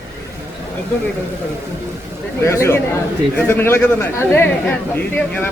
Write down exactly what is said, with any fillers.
രഹസ്യമോ രഹസ്യം നിങ്ങളൊക്കെ തന്നെ ഈ ഇങ്ങനെ